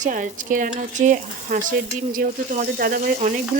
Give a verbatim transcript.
আজকে রান্না হচ্ছে হাঁসের ডিম। যেহেতু তোমাদের দাদাভাই অনেকগুলো